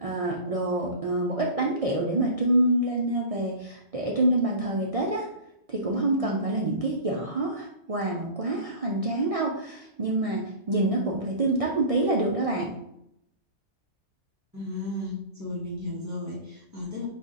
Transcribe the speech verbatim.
ờ, đồ, ờ, một ít bánh kẹo để mà trưng lên, ơ, về để trưng lên bàn thờ ngày Tết á, thì cũng hông cần phải là những cái giỏ quà mà quá hoành tráng đâu, nhưng mà nhìn nó cũng phải tươm tất một tí là được đó bạn. À, rồi mình hiểu rồi. À, tức là